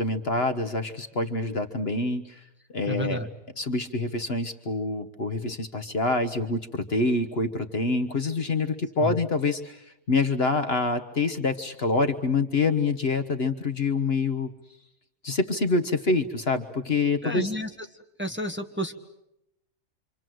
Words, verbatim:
implementadas, acho que isso pode me ajudar também. É verdade. Eh, substituir refeições por por refeições parciais, iogurte proteico, whey protein, coisas do gênero que podem Sim. talvez me ajudar a ter esse déficit calórico e manter a minha dieta dentro de um meio de ser possível de ser feito, sabe, porque É, talvez e essas essas possi